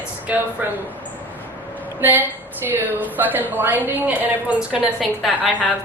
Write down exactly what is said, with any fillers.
Let's go from meh to fucking blinding, and everyone's gonna think that I have